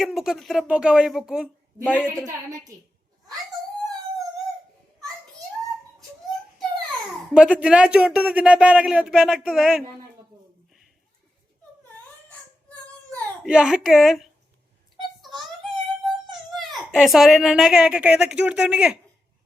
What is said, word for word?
Kan bukan tetap mau gawai buku. Bayi terus. But dina chuntu dina banakli ಮತ್ತೆ ban ಆಗ್ತದೆ. ಯಾಕೆ? ಏ ಸಾರಿ ನನಗೆ ಯಾಕೆ ಕೈದಕ್ಕೆ ಚೂಡ್ತೇವೆ ನಿಗೆ